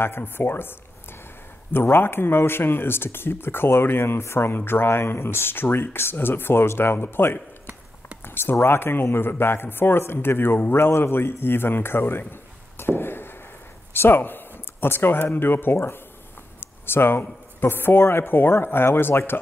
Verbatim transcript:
back and forth. The rocking motion is to keep the collodion from drying in streaks as it flows down the plate. So the rocking will move it back and forth and give you a relatively even coating. So let's go ahead and do a pour. So before I pour, I always like to